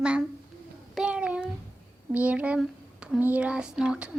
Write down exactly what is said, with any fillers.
Ben benim birim bu miras notum.